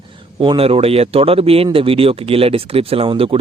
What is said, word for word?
ஓனருடைய தொடர்பு இந்த வீடியோக்கு கீழே டிஸ்கிரிப்ஷனில் வந்து